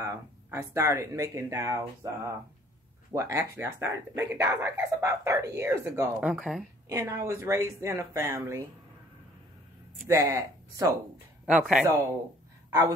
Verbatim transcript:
Uh, I started making dolls. Uh, well, actually, I started making dolls, I guess, about thirty years ago. Okay. And I was raised in a family that sewed. Okay. So I was